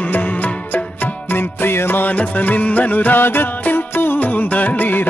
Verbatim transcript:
നിൻ പ്രിയ മാനസമിന്നനുരാഗത്തിൻ പൂന്തളിര